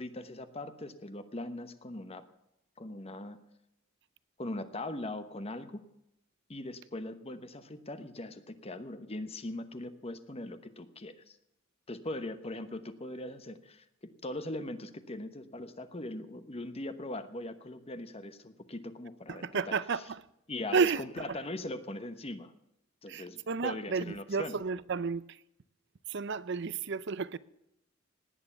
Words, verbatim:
fritas esa parte, después lo aplanas con una, con una, con una tabla o con algo y después las vuelves a fritar y ya eso te queda duro. Y encima tú le puedes poner lo que tú quieras. Entonces, podría, por ejemplo, tú podrías hacer que todos los elementos que tienes para los tacos y, el, y un día probar, voy a colombianizar esto un poquito como para ver qué tal. Y abres con plátano y se lo pones encima. Entonces, suena podría ser una opción. Suena delicioso, honestamente. Suena delicioso lo que...